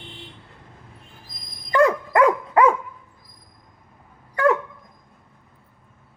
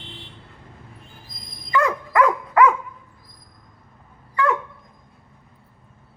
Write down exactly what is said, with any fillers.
(no speech)